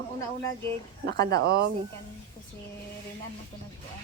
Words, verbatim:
Una-una gig. Nakadaog. Second ko si Rinan ako nagkuan.